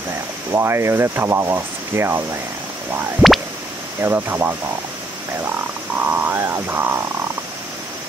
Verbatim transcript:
哇，有的卵好漂亮，哇，有的卵，对吧？哎呀，它。